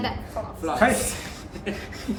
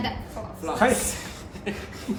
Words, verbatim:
Fly.